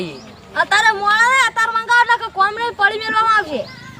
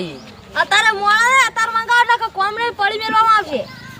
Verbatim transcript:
અત્યારે મોળા અત્યારે મંગાવ એટલે કોમરે પડી મેળવામાં આવશે.